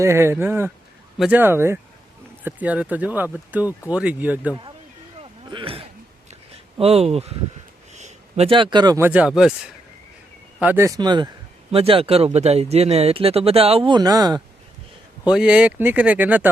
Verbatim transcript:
હે ને મજા આવે. અત્યારે તો જો આ બધું કોરી ગયું એકદમ. ઓહ મજા કરો મજા, બસ આ દેશમાં મજા કરો બધા જેને, એટલે તો બધા આવવું ના હોય. એક નીકળે કે નતા